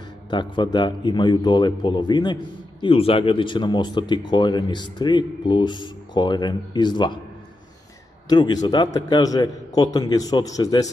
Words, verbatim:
takva da imaju dole polovine i u zagradi će nam ostati koren iz tri plus koren iz dva. Drugi zadatak kaže kotangens od šezdeset